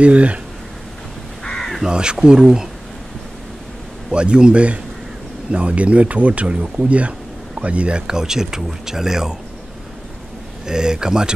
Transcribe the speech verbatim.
Ile nawashukuru wajumbe na wageni wetu wote waliokuja kwa ajili ya kikao chetu cha leo. E, kamati